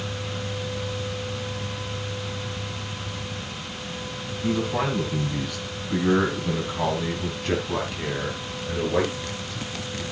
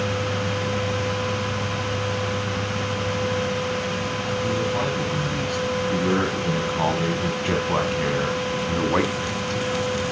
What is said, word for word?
He was a fine looking beast, bigger than a collie with jet black hair and a white